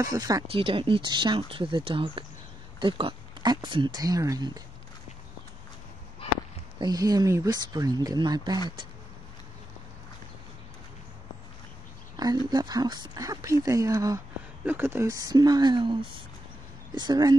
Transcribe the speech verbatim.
The fact you don't need to shout with a dog. They've got excellent hearing. They hear me whispering in my bed. I love how happy they are. Look at those smiles. It's horrendous.